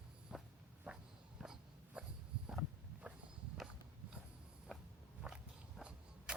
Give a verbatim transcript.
(no speech)